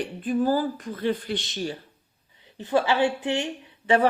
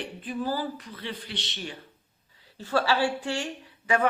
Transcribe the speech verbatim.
du monde pour réfléchir. Il faut arrêter d'avoir